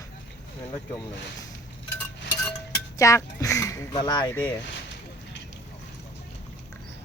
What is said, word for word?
มันก็จมเลยจักละลายเด้